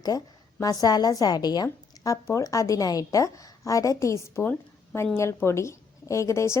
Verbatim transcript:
നമുക്ക് മസാലാസ് ആഡ് ചെയ്യാം. അപ്പോൾ അതിനായിട്ട് അര ടീസ്പൂൺ മഞ്ഞൾപ്പൊടി, ഏകദേശം